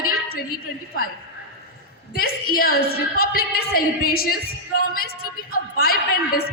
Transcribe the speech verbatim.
twenty twenty-five. This year's Republic Day celebrations promise to be a vibrant display